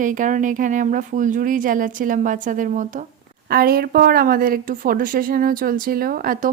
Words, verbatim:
সেই কারণে এখানে আমরা ফুলঝুরি জ্বালাচ্ছিলাম বাচ্চাদের মতো। আর এরপর আমাদের একটু ফটো সেশনও চলছিল। আর